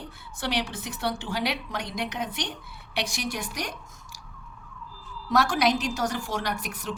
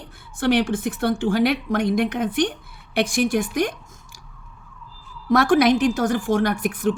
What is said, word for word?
so మేము ఇప్పుడు six thousand two hundred మన ఇండియన్ కరెన్సీ ఎక్స్చేంజ్ చేస్తే మాకు nineteen thousand four not six rupees